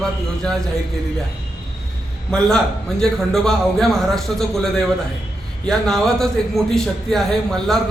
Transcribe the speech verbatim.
योजना जाहीर केलेली आहे. मल्हार म्हणजे खंडोबा अवघ्या महाराष्ट्राचं कुलदैवत आहे. या नावातच एक मोठी शक्ती आहे. मल्हार